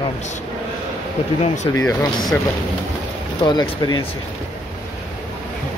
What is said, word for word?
Vamos, continuamos el video, vamos a hacerlo, toda la experiencia.